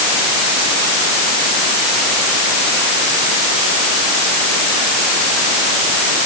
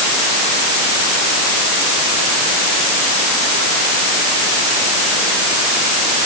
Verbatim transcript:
(no speech)